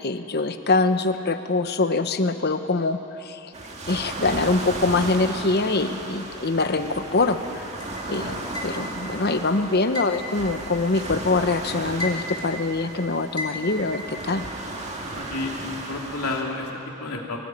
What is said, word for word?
eh, yo descanso, reposo, veo si me puedo como eh, ganar un poco más de energía y, y- y me reincorporo. Eh, pero bueno, ahí vamos viendo a ver cómo, cómo mi cuerpo va reaccionando en este par de días que me voy a tomar libre, a ver qué tal. Y y por otro lado, ese tipo de pautas